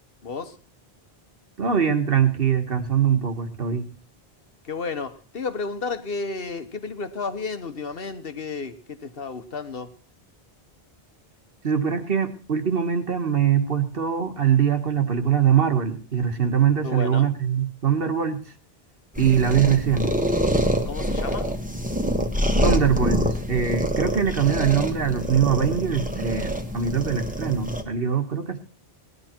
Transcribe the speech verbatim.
¿Vos? Todo bien, tranqui, descansando un poco estoy. Qué bueno. Te iba a preguntar qué, qué película estabas viendo últimamente, qué, qué te estaba gustando. Si supieras que últimamente me he puesto al día con las películas de Marvel y recientemente Qué salió una bueno. que es Thunderbolts y la vi recién. ¿Cómo se llama? Thunderbolts, eh, creo que le cambiaron el nombre a los New Avengers eh, a mitad del estreno. Salió, creo que